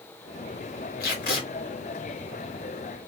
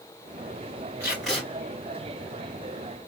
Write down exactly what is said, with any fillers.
(no speech)